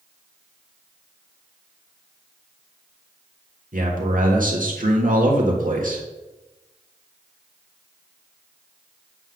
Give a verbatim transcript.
The apparatus is strewn all over the place.